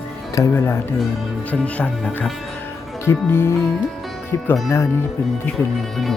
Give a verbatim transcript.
ใช้เวลาเดินสั้นๆนะครับคลิปนี้คลิปก่อนหน้านี้เป็นที่เป็นถนน